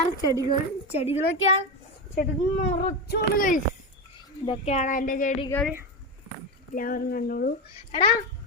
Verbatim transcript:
ചെടികൾ ചെടികളൊക്കെയാണ് ചെടികൾ നിറച്ചുകൊണ്ട് ഗൈസ്. ഇതൊക്കെയാണ് എൻ്റെ ചെടികൾ. എല്ലാവരും കണ്ടോളൂ. എടാ